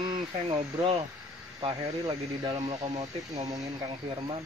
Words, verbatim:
Saya ngobrol, Pak Heri lagi di dalam lokomotif ngomongin Kang Firman.